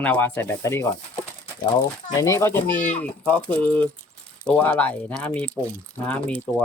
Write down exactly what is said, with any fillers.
นาวาใส่แบตเตอรี่ก่อนเดี๋ยวในนี้ก็จะมีก็คือตัวอะไหล่นะมีปุ่มนะมีตัว